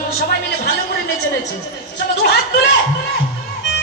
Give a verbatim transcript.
সবাই মিলে ভালো করে নেচে নেচে চলো দু হাত তুলে